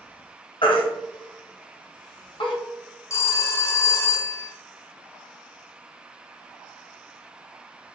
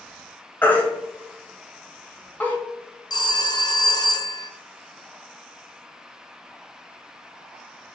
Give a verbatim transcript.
(no speech)